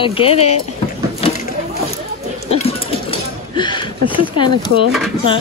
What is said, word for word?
I'll get it. This is kind of cool.